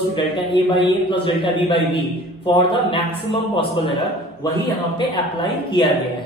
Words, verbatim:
to delta A by A plus delta B by B for the maximum possible error, वही यहाँ पे apply किया गया है।